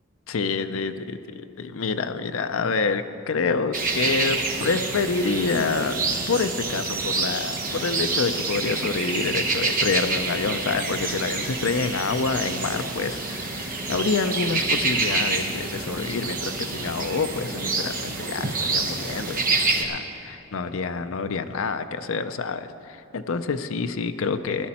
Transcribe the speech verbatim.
Sí, sí, sí, sí, sí. Mira, mira, a ver, creo que preferiría, por este caso, por la, por el hecho de que podría sobrevivir el hecho de estrellarme en un avión, ¿sabes? Porque si el avión se estrella en agua, en mar, pues habría algunas posibilidades de, de sobrevivir, mientras que si me ahogo, pues literalmente ya estaría muriendo y pues ya no habría, no habría nada que hacer, ¿sabes? Entonces sí, sí, creo que